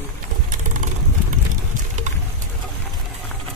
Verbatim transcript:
(no speech)